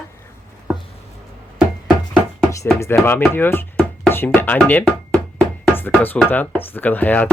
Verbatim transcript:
İşlerimiz devam ediyor. Şimdi annem Sıdıka Sultan, Sıdıka'nın hayat,